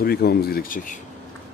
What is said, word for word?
Tabii yıkamamız gerekecek.